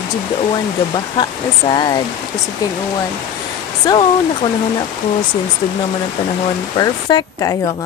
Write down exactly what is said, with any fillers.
Jigawan gabaha na sad kusog kay uwan. So nakunahon ako since tug naman ang panahon perfect kayo nga